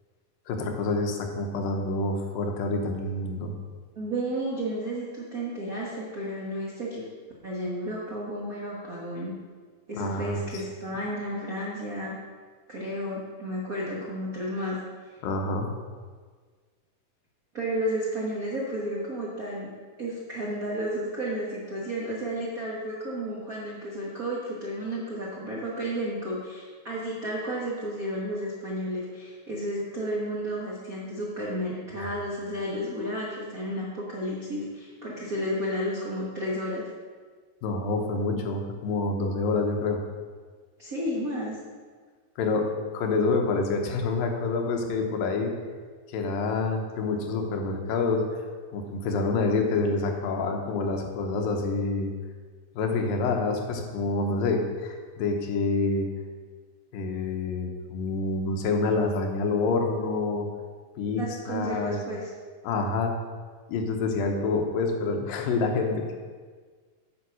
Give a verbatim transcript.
¿Qué otra cosa sí está como pasando fuerte ahorita en el mundo? Ve, yo no sé si tú te enteraste, pero no viste que por allá en Europa hubo mero apagón. Es pues Ah, que sí. España, Francia, creo, no me acuerdo, como otros más. Ajá. Pero los españoles se pusieron como tan escandalosos con la situación. O sea, literal fue como cuando empezó el COVID, que todo el mundo empezó a comprar papel higiénico. Así tal cual se pusieron los españoles. Eso es todo el mundo vaciando supermercados. O sea, ellos juraban que estaban en un apocalipsis porque se les fue la luz como tres horas. No, fue mucho, fue como doce horas yo creo. Sí, más. Pero con eso me pareció echar una cosa pues que hay por ahí, que era que muchos supermercados como que empezaron a decir que se les acababan como las cosas así refrigeradas, pues como, no sé, de que, eh, como, no sé, una lasaña al horno, Las conservas, pizzas, pues. ajá, y ellos decían como, pues, pero la gente